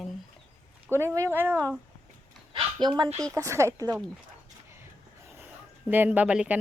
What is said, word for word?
Kunin mo yung ano, yung mantika sa itlog. Then babalikan